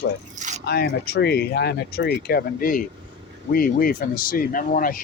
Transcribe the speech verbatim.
I am a tree. I am a tree. Kevin D. We, we from the sea. Remember when I